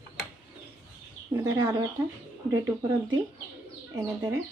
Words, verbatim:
এনে দ্বারা আরও একটা ব্রেড উপর দিই এনে দ্বারা